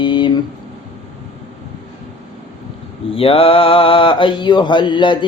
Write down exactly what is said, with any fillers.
يا أيها الذين